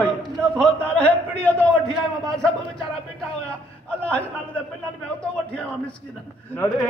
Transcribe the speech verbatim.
न भोता रहे पिड़ियो तो वठी आयो मां सब बेचारा बेटा होया अल्लाह नाल दे पिनन में तो वठी आयो मिस्किन नड़े